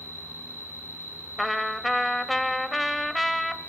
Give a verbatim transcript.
(no speech)